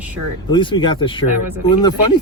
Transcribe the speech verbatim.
shirt. At least we got the shirt. That was amazing. When the funny